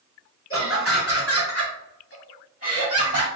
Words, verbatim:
(no speech)